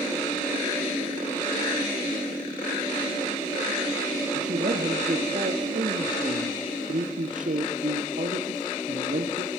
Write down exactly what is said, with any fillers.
She led him to a tall pine tree, beneath whose shade the artists and artists